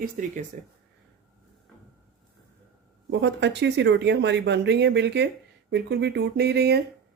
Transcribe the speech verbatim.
इस तरीके से। बहुत अच्छी सी रोटियां हमारी बन रही हैं, बिल्कुल बिल्कुल भी टूट नहीं रही हैं।